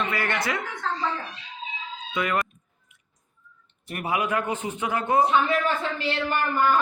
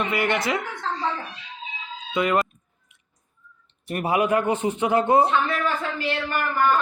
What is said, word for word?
পেয়ে গেছে। তো এবার তুমি ভালো থাকো, সুস্থ থাকো। সামনের বছর মেয়ের মার মা